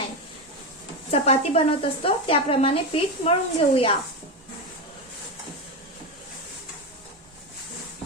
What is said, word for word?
चपाती बनवत असतो त्याप्रमाणे पीठ मळून घेऊया.